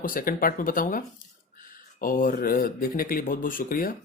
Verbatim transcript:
आपको second part में बताऊंगा। और देखने के लिए बहुत बहुत शुक्रिया।